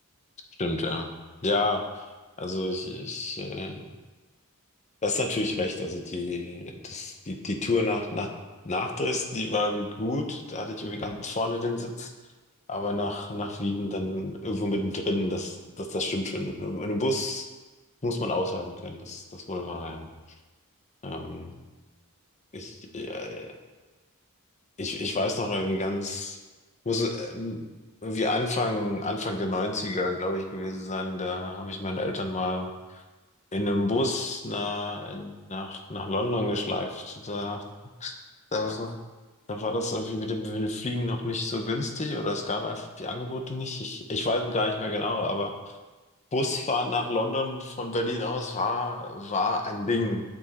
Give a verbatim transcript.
Stimmt, ja. Ja, also ich, ich äh, das ist natürlich recht. Also die, das, die, die Tour nach, nach, nach Dresden, die war gut. Da hatte ich irgendwie ganz vorne den Sitz. Aber nach, nach Wien dann irgendwo mittendrin, das, das, das stimmt schon. In einem Bus muss man aushalten können, das, das wohl wahr. Ja. Ähm, ich, äh, ich, ich weiß noch irgendwie ganz, muss ähm, irgendwie Anfang, Anfang der Neunziger glaube ich, gewesen sein. Da habe ich meine Eltern mal in einem Bus nach, nach, nach London geschleift. Da, da, da war das irgendwie mit dem, mit dem Fliegen noch nicht so günstig oder es gab einfach die Angebote nicht. Ich, ich weiß gar nicht mehr genau, aber Busfahren nach London von Berlin aus war, war ein Ding.